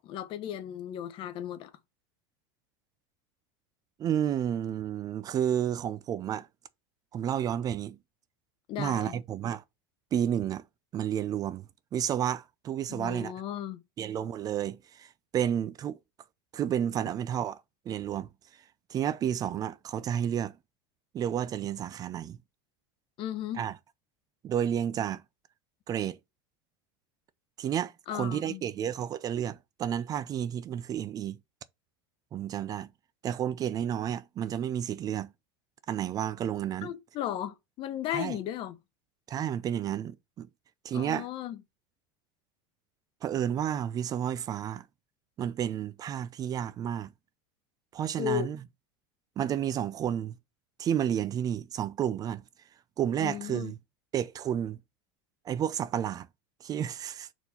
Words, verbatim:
เราไปเรียนโยธากันหมดอ่ะอืมคือของผมอ่ะผมเล่าย้อนไปอย่างนี้มได้หาลัยผมอ่ะปีหนึ่งอ่ะมันเรียนรวมวิศวะทุกวิศอ๋วะเลยนะอเรียนรวมหมดเลยเป็นทุกคือเป็นฟันดัเมนทัลอ่ะเรียนรวมทีนี้ปีสองอ่ะเขาจะให้เลือกเลือกว่าจะเรียนสาขาไหนอือฮึอ่ะโดยเรียงจากเกรดทีเนี้ยอ่คนที่ได้เกรดาเยอะเขาก็จะเลือกตอนนั้นภาคที่ที่มันคือ เอ็ม อี ผมจำได้แต่คนเกรดน้อยๆอ่ะมันจะไม่มีสิทธิ์เลือกอันไหนว่างก็ลงอันนั้นอ้าวเหรอมันได้ใช่อย่างงี้ด้วยเหรอใช่มันเป็นอย่างนั้นทีอ๋เนี้ยอเผอิญว่าวิศวะไฟฟ้ามันเป็นภาคที่ยากมากเพราะฉะถูนั้นกมันจะมีสองคนที่มาเรียนที่นี่สองกลุ่มแล้วกันกลุ่มแรอืกคือมเด็กทุนไอ้พวกสับประหลาดที่